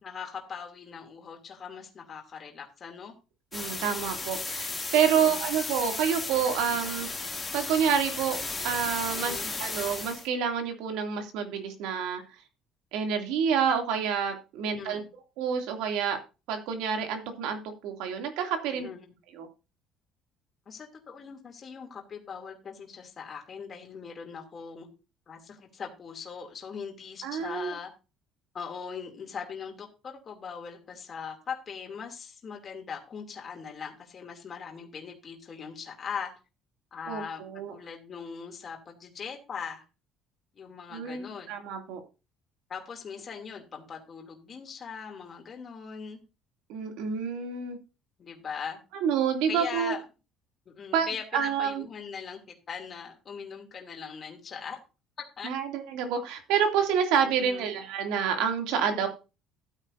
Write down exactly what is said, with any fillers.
nakakapawi ng uhaw tsaka mas nakaka-relax ano? Hmm, tama po. Pero ano po, kayo po, um, 'pag kunyari po, ah, mas Mm. ano, mas kailangan niyo po ng mas mabilis na enerhiya o kaya mental Mm. focus o kaya 'pag kunyari antok na antok po kayo, nagkakape rin po Mm. kayo? Sa totoo lang kasi yung kape bawal kasi siya sa akin dahil meron akong, ah, sakit sa puso. So hindi Ah, siya oo, hin sabi ng doktor ko bawal ka sa kape, mas maganda kung tsaa na lang kasi mas maraming benepisyo yung tsaa. Ah, opo. katulad nung sa pagdedieta, yung mga Hmm, gano'n. tama po. Tapos minsan yun pampatulog din siya, mga gano'n, Mm. 'di ba? Ano, 'di ba po Kaya mm, 'pag, kaya um pinapayuhan na lang kita na uminom ka na lang ng tsaa. ah, talaga po. Pero po sinasabi rin Mm. nila na ang tsaa daw